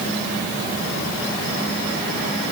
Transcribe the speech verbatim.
(no speech)